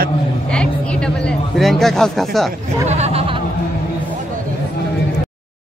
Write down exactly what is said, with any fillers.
x E double S Priyanka खास खासा